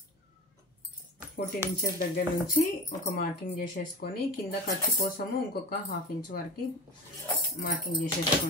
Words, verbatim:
Fourteen inches దగ్గర నుంచి ఒక మార్కింగ్ చేసేసుకొని కింద ఖర్చు కోసము ఇంకొక హాఫ్ ఇంచ్ వరకు మార్కింగ్ చేసేసుకోండి.